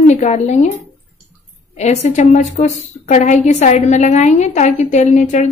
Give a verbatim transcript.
निकाल लेंगे। ऐसे चम्मच को कढ़ाई की साइड में लगाएंगे ताकि तेल नहीं चढ़